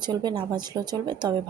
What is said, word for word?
চলবে, না ভাজলেও চলবে, তবে